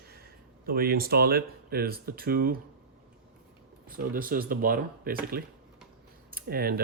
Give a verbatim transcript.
The way you install it is the two, so this is the bottom basically, and